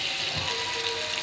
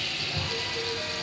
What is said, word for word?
(no speech)